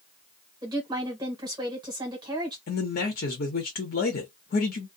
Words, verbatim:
The Duke might have been persuaded to send a carriage. And the matches with which to light it. Where did you